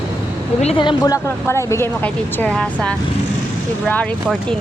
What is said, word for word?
Bibili tayo ng bulaklak pala, ibigay mo kay teacher ha sa February fourteen.